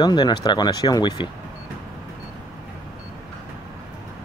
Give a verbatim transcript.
de nuestra conexión Wi-Fi.